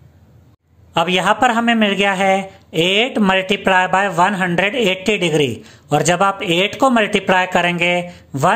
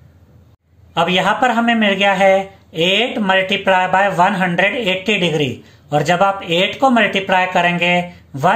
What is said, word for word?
अब यहाँ पर हमें मिल गया है eight multiply by one hundred eighty degree, और जब आप एट को मल्टीप्लाई करेंगे वन